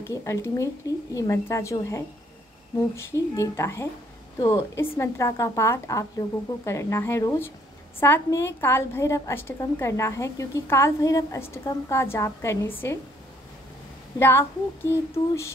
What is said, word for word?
कि अल्टीमेटली ये मंत्रा जो है मोक्ष ही देता है। तो इस मंत्रा का पाठ आप लोगों को करना है रोज़। साथ में काल भैरव अष्टकम करना है, क्योंकि काल भैरव अष्टकम का जाप करने से राहु केतु